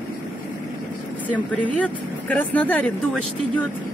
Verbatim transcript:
Всем привет! В Краснодаре дождь идет.